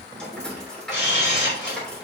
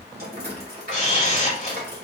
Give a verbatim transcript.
(no speech)